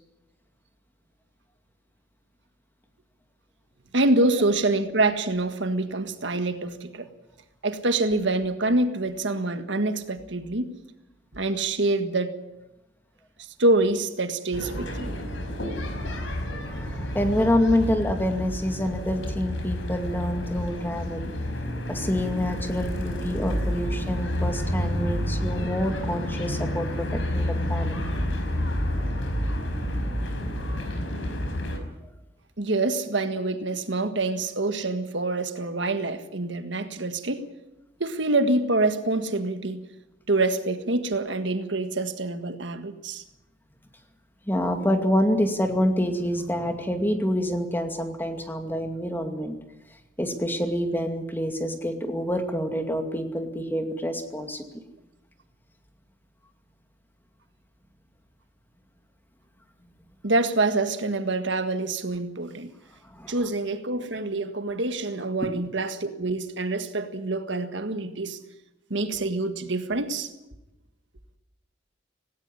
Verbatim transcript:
And those social interaction often becomes the highlight of the trip, especially when you connect with someone unexpectedly and share the stories that stays with you. Environmental awareness is another thing people learn through travel. Uh, Seeing natural beauty or pollution firsthand makes you more conscious about protecting the planet. Yes, when you witness mountains, ocean, forest, or wildlife in their natural state, you feel a deeper responsibility to respect nature and encourage sustainable habits. Yeah, but one disadvantage is that heavy tourism can sometimes harm the environment, especially when places get overcrowded or people behave irresponsibly. That's why sustainable travel is so important. Choosing eco friendly accommodation, avoiding plastic waste, and respecting local communities makes a huge difference.